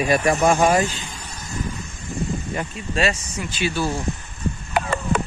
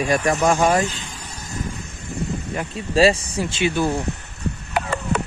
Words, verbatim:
Até a barragem. E aqui desce sentido